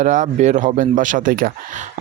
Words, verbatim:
বের হবেন বাসা থেকে।